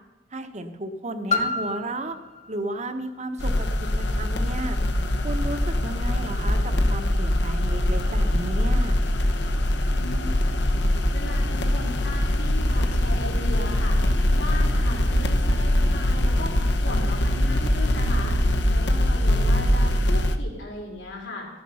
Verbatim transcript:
ถ้าเห็นทุกคนเนี่ยหัวเราะหรือว่ามีความสุขกับกิจกรรมเนี่ยคุณรู้สึกยังไงเหรอคะกับความเปลี่ยนแปลงเล็กๆแบบนี้เนี่ยเวลาทุกคนสร้างที่ค่ะแชร์ไอเดียค่ะบ้านค่ะจะได้สบายๆแล้วก็หัวเราะกันมากขึ้นนะคะไม่ต้องกังวลว่าจะพูดผิดอะไรอย่างเงี้ยค่ะ